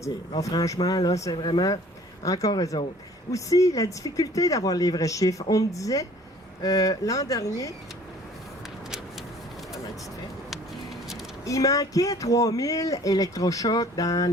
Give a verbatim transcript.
Là, franchement, là, c'est vraiment encore eux autres. Aussi, la difficulté d'avoir les vrais chiffres. On me disait, euh, l'an dernier, il manquait trois mille électrochocs dans